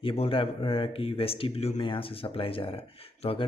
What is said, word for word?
ये बोल रहा है कि वेस्टिब्यूल में यहाँ से सप्लाई जा रहा है। तो अगर